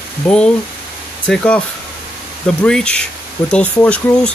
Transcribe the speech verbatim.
Boom. Take off the breech with those four screws.